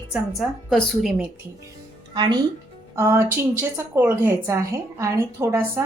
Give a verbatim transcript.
एक चमचा कसुरी मेथी आणि चिंचेचा कोळ घ्यायचा आहे आणि थोडासा